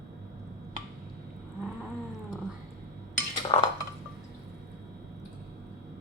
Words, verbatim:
Wow.